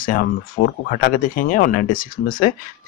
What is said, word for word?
से हम फोर को घटा के देखेंगे और छियानवे में से